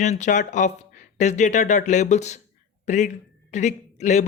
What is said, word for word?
chart of test data dot labels predict, predict label